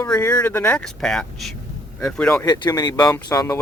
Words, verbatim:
over here to the next patch if we don't hit too many bumps on the way.